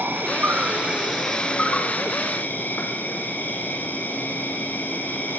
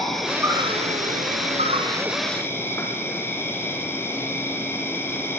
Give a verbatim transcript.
(no speech)